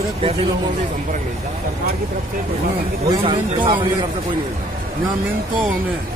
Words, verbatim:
कैसे लोगों से संपर्क मिलता है? सरकार की तरफ से, प्रशासन की तरफ से कोई नहीं मिलता। यहाँ मेन तो हमें